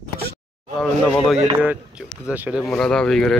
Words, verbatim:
Abim de balığı geliyor. Çok güzel, şöyle Murat abi görelim.